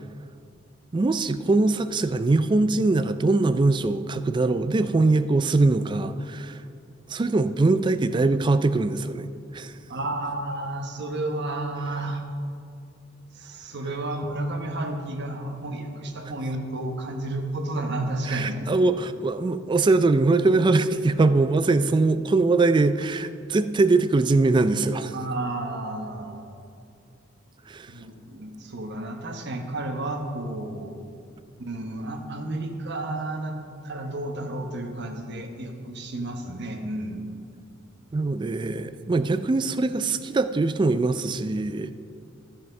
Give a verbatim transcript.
もしこの作者が日本人ならどんな文章を書くだろうで翻訳をするのか、それでも文体ってだいぶ変わってくるんですよね。ああ、それは、それは村上春樹が翻訳した翻訳を感じることだな、確かに。あ、もう、まおっしゃる通り、村上春樹はもうまさにその、この話題で絶対出てくる人名なんですよ。ああ、うん、そうだな、確かに彼は、こう、うん、あアメリカだったらどうだろうという感じで訳しますね。うん。なので、まあ、逆にそれが好きだという人もいますし、